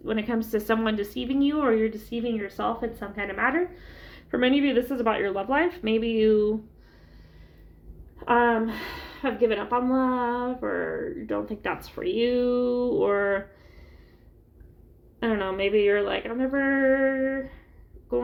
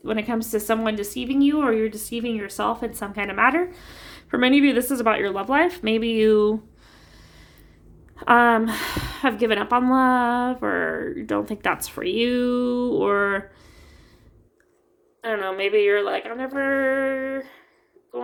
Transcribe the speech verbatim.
when it comes to someone deceiving you or you're deceiving yourself in some kind of matter. For many of you, this is about your love life. Maybe you um, have given up on love, or don't think that's for you, or I don't know, maybe you're like, I'm never